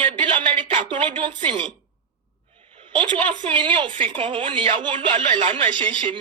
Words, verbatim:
yẹn bí l'Amẹ́ríkà tó rójú ń tì mí. Ó tún wá fún mi ní òfin kan òun níyàwó Olúalọ́ ìlànà ẹ̀ ṣe ń ṣe mí.